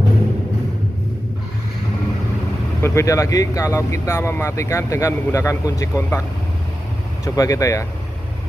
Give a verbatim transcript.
Berbeda lagi kalau kita mematikan dengan menggunakan kunci kontak. Coba kita ya.